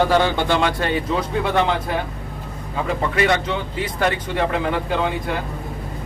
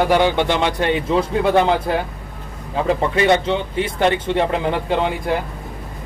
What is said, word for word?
બધામાં છે, એ જોશ બી બધામાં છે. આપણે પકડી રાખજો. ત્રીસ તારીખ સુધી આપણે મહેનત કરવાની છે.